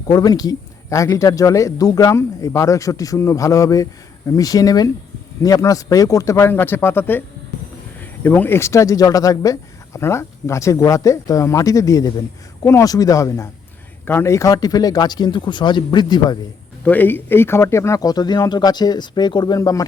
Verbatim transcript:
করবেন কি, এক লিটার জলে দু গ্রাম এই বারো একষট্টি শূন্য ভালোভাবে মিশিয়ে নেবেন, নিয়ে আপনারা স্প্রে করতে পারেন গাছের পাতাতে, এবং এক্সট্রা যে জলটা থাকবে আপনারা গাছের গোড়াতে মাটিতে দিয়ে দেবেন, কোনো অসুবিধা হবে না। কারণ এই খাবারটি ফেলে গাছ কিন্তু খুব সহজে বৃদ্ধি পাবে। তো এই এই খাবারটি আপনারা কতদিন অন্তর গাছে স্প্রে করবেন বা